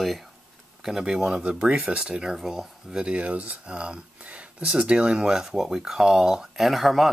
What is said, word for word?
going to be one of the briefest interval videos. Um, this is dealing with what we call enharmonics.